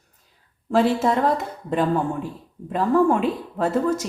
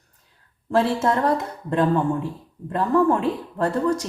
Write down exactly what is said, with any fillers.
మరి తర్వాత బ్రహ్మముడి. బ్రహ్మముడి వధువు